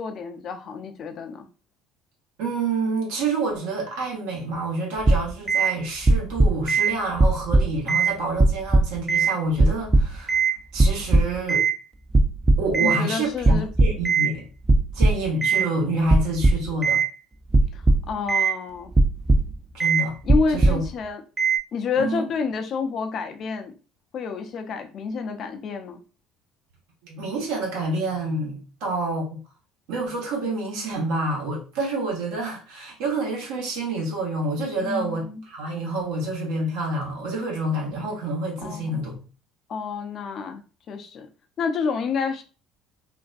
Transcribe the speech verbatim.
做点比较好，你觉得呢？嗯，其实我觉得爱美嘛，我觉得它只要是在适度、适量，然后合理，然后在保证健康的前提下，我觉得其实我我还你觉得是比较是建议建议就女孩子去做的，哦？真的因为就是之前你觉得这嗯。对你的生活改变会有一些改明显的改变吗？明显的改变倒没有说特别明显吧，我但是我觉得有可能是出于心理作用，我就觉得我嗯，打完以后我就是变漂亮了，我就会有这种感觉，然后我可能会自信的哦多。哦，那确实，那这种应该是